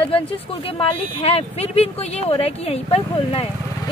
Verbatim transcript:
Rajvanshi school के मालिक हैं, फिर भी इनको ये हो रहा है कि यहीं पर खोलना है।